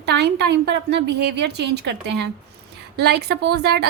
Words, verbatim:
Time time पर अपना behaviour change करते हैं। Like suppose that